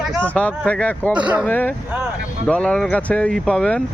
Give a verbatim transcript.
সব থেকে কম দামে ডলারের কাছে ই পাবেন।